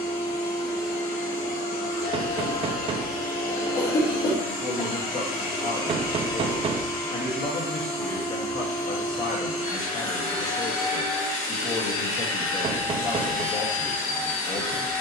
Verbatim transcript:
Before the consecutive